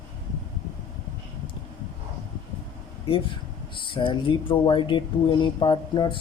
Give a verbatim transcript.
If salary provided to any partners,